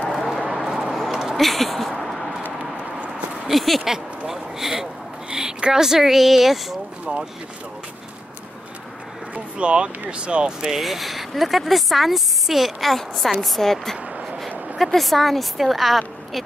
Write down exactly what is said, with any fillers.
Yeah. Groceries. Go vlog yourself. Go vlog yourself, eh? Look at the sunset. Uh, sunset. Look at the sun, it's still up. It